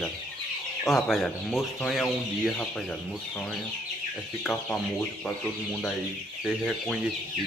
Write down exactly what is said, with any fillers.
Ó, oh, rapaziada, meu sonho é um dia, rapaziada, meu sonho é ficar famoso pra todo mundo aí, ser reconhecido.